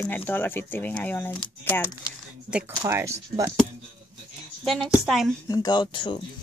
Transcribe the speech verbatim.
nag Dollar Tree T V ngayon and got the cars. But the next time we go to